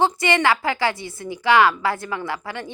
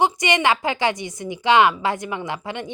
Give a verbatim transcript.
복제 나팔까지 있으니까 마지막 나팔은